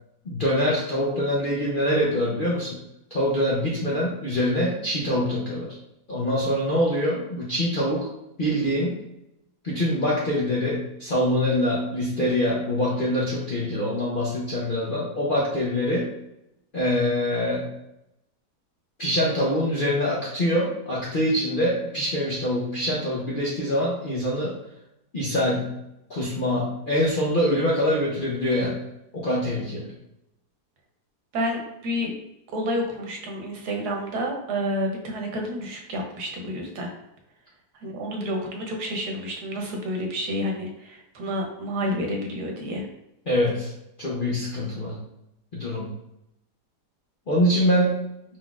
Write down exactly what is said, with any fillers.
Döner, tavuk dönerle ilgili neler yapıyorlar biliyor musun? Tavuk döner bitmeden üzerine çiğ tavuk takıyorlar. Ondan sonra ne oluyor? Bu çiğ tavuk bildiğin bütün bakterileri, Salmonella, Listeria, bu bakteriler çok tehlikeli. Ondan bahsedeceğim birazdan. O bakterileri eee, pişen tavuğun üzerine akıtıyor. Aktığı için de pişmemiş tavuk, pişen tavuk birleştiği zaman insanı ishal, kusma, en sonunda ölüme kadar götürebiliyor yani. O kadar tehlikeli. Ben bir olay okumuştum Instagram'da. Ee, bir tane kadın düşük yapmıştı bu yüzden. Hani onu bile okuduğumda çok şaşırmıştım. Nasıl böyle bir şey hani buna mal verebiliyor diye. Evet, çok büyük sıkıntılı bir durum. Onun için ben